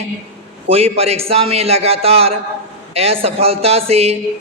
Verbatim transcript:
कोई परीक्षा में लगातार असफलता से